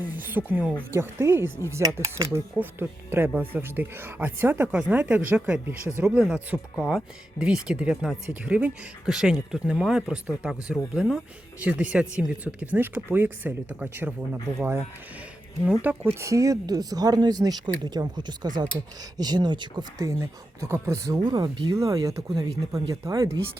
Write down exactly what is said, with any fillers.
сукню вдягти і взяти з собою кофту треба завжди. А ця така, знаєте, як жакет більше зроблена, цупка, двісті дев'ятнадцять гривень. Кишеньок тут немає, просто так зроблено. шістдесят сім відсотків знижка по ікс ель, така червона буває. Ну так, оці з гарною знижкою йдуть, я вам хочу сказати, жіночі ковтини. Така прозора, біла, я таку навіть не пам'ятаю, двісті